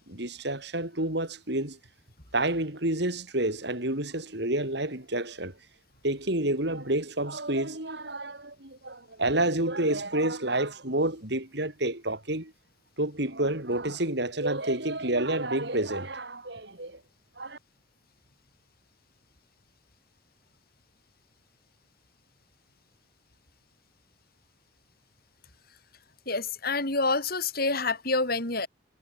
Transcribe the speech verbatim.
distraction, too much screens time increases stress and reduces real life interaction. Taking regular breaks from screens allows you to experience life more deeply and take talking to people, noticing nature and thinking clearly and being present. Yes, and you also stay happier when you